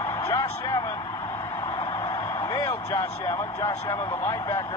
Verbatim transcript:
Josh Allen nailed Josh Allen. Josh Allen, the linebacker.